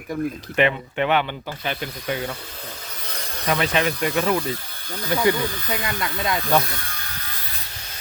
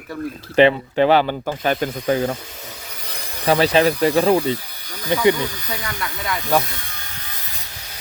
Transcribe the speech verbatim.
ก็มีแต่แต่ว่ามันต้องใช้เป็นสเตอร์เนาะถ้าไม่ใช้เป็นสเตอร์ก็รูดอีกไม่ขึ้นอีกใช้งานหนักไม่ได้เนาะ